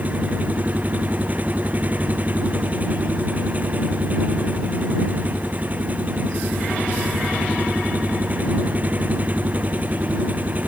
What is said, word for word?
(no speech)